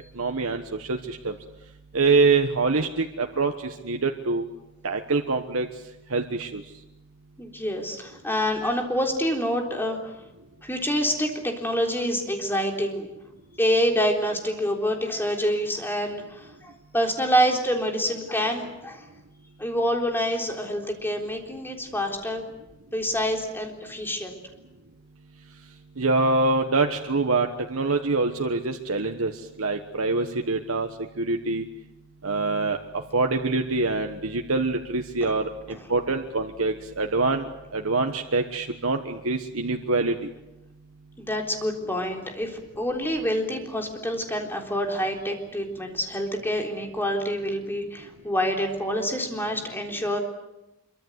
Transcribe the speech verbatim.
economy, and social systems. A holistic approach is needed to tackle complex health issues. Yes, and on a positive note, uh, futuristic technology is exciting. A I diagnostic, robotic surgeries, and personalized medicine can revolutionize healthcare, making it faster, precise, and efficient. Yeah, that's true, but technology also raises challenges like privacy data, security, uh, affordability, and digital literacy are important concepts. Advanced, advanced tech should not increase inequality. That's good point. If only wealthy hospitals can afford high-tech treatments, healthcare inequality will be wide, and policies must ensure